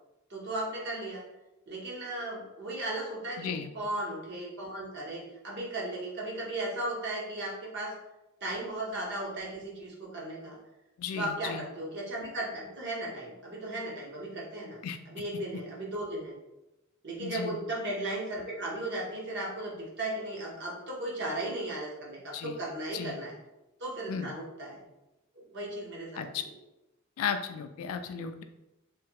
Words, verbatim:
तो तो आपने कर लिया। लेकिन अ, वही अलग होता है कि जी। कौन उठे, कौन करे, अभी कर लेंगे। कभी-कभी ऐसा होता है कि आपके पास टाइम बहुत ज़्यादा होता है किसी चीज़ को करने का, तो जी, आप क्या जी। करते हो कि अच्छा अभी कर अभी तो है ना टाइम, अभी तो है ना टाइम, अभी करते हैं ना, अभी एक दिन है, अभी दो दिन है। लेकिन जब वो जी, एकदम डेडलाइन सर पे हावी हो जाती है, फिर आपको जब दिखता है कि नहीं अब अब तो कोई चारा ही नहीं है आलस करने का, अब तो जी, करना ही जी। करना है, तो फिर हुँ, इंसान उठता है। वही चीज़ मेरे साथ भी अच्छा। है। Absolutely, absolutely.